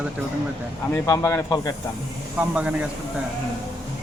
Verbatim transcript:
হাজার টাকা বেতন পেতেন? আমি পাম বাগানে ফল কাটতাম। পাম বাগানে কাজ করতেন?